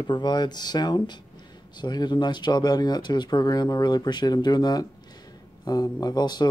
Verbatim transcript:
provides sound. So he did a nice job adding that to his program. I really appreciate him doing that. Um, I've also